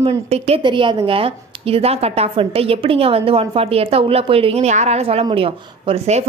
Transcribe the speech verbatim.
கவர்மெண்ட்டுக்கே தெரியாதுங்க இதுதான் கட் ஆஃப்ன்ட்டு. எப்படிங்க வந்து ஒன் ஃபார்ட்டி எடுத்தால் உள்ளே போயிடுவீங்கன்னு யாராலும் சொல்ல முடியும்? ஒரு சேஃப்